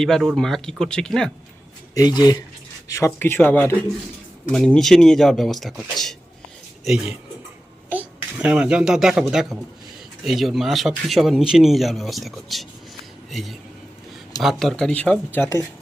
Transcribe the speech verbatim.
এবার ওর মা কি করছে কিনা এই যে সব কিছু আবার মানে নিচে নিয়ে যাওয়ার ব্যবস্থা করছে। এই যে হ্যাঁ মা যাও দেখাবো দেখাবো এই যে ওর মা সব কিছু আবার নিচে নিয়ে যাওয়ার ব্যবস্থা করছে। এই যে ভাত তরকারি সব যাতে